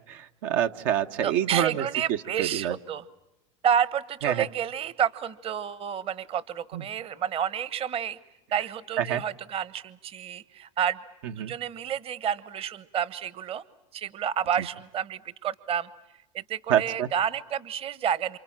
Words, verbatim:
আচ্ছা, আচ্ছা। তো এই ধরনের এগুলো নিয়ে সিচুয়েশন বেশ তৈরি হয়। হতো। তারপর তো হ্যাঁ, চলে হ্যাঁ। গেলেই তখন তো মানে কত হুম। রকমের মানে অনেক সময় তাই হতো হ্যাঁ, যে হ্যাঁ। হয়তো গান শুনছি আর হু, হু। দুজনে মিলে যেই গানগুলো শুনতাম সেগুলো, সেগুলো আবার জি। শুনতাম, রিপিট করতাম। এতে করে আচ্ছা। গান একটা বিশেষ জায়গা নি